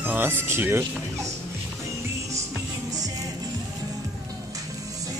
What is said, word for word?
Oh, that's cute.